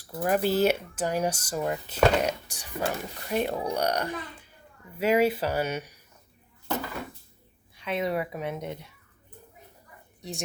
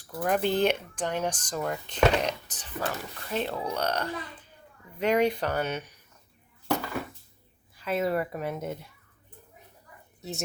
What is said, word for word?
Grubby Dinosaur Kit from Crayola. Very fun. Highly recommended.